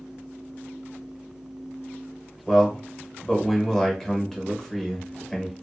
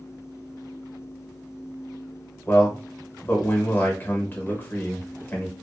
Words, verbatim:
Well, but when will I come to look for you, if anything?